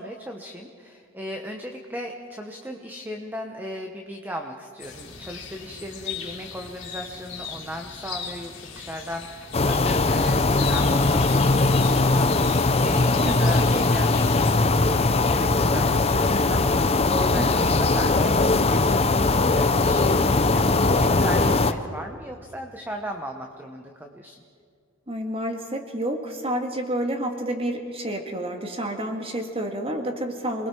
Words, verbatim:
çalışayım. Eee, öncelikle çalıştığın iş yerinden, eee, bir bilgi almak istiyorum. Çalıştığın iş yerinde yemek organizasyonunu onlar mı sağlıyor yoksa dışarıdan hazır, eee, gıda mı alıyorsun? Eee, ya da evden hazır yemek organizasyonunda organize ederler misin? Eee, yeterli hizmet var mı yoksa dışarıdan mı almak durumunda kalıyorsun? Ay, maalesef yok. Sadece, böyle, haftada bir şey yapıyorlar, dışarıdan bir şey söylüyorlar. O da tabii sağlık